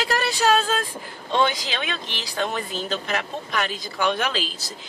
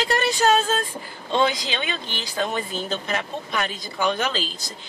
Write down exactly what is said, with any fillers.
Oi, caprichosas! Hoje eu e o Gui estamos indo para a Pool Party de Cláudia Leite.